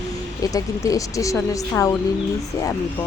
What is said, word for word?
এটা কিন্তু স্টেশনের ছাউনির নিচে আমি